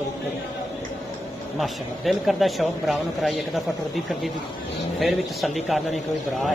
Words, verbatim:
माशाअल्लाह दिल करदा शौक भरावां नूं कराई एक दफा टुरदी फिरदी दी फिर भी तसल्ली कर लैनी कोई भरा